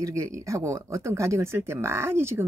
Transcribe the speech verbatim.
이렇게 하고 어떤 가정을 쓸 때 많이 지금